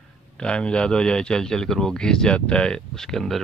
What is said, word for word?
time ज़्यादा हो जाए चल चल कर वो घिस जाता है उसके अंदर